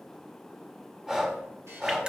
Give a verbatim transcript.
(no speech)